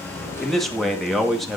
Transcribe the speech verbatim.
In this way, they always have